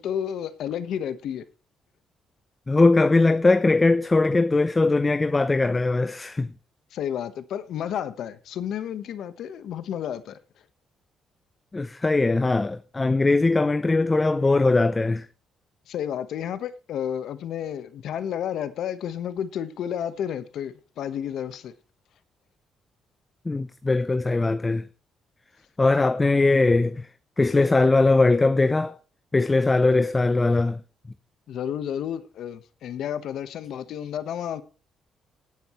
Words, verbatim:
तो अलग ही रहती है। वो कभी लगता है क्रिकेट छोड़ के देश और दुनिया की बातें कर रहे हैं बस। सही बात है, पर मजा आता है सुनने में, उनकी बातें बहुत मजा आता है। सही है हाँ। अंग्रेजी कमेंट्री में थोड़ा बोर हो जाते हैं। सही बात है, यहाँ पे अ, अपने ध्यान लगा रहता है, कुछ ना कुछ चुटकुले आते रहते हैं पाजी की तरफ से। बिल्कुल सही बात है। और आपने ये पिछले साल वाला वर्ल्ड कप देखा? पिछले साल और इस साल वाला? जरूर जरूर, अ, इंडिया का प्रदर्शन बहुत ही उमदा था वहाँ।